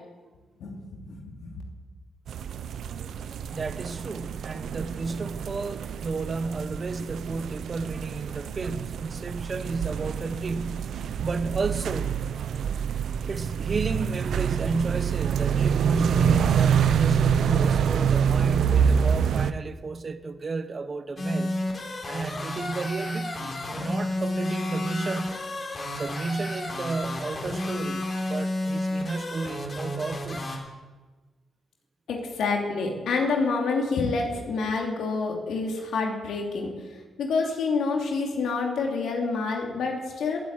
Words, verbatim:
That is true, and the Christopher Nolan always the put deeper meaning in the film. Inception is about a dream, but also its healing memories and choices. The dream must be the invitation to explore the mind when the Bob finally forced to guilt about the man, and it is the real victory. Not completing the mission. The mission is the outer story, but his inner story is more powerful. Exactly. And the moment he lets Mal go is heartbreaking because he knows she's not the real Mal, but still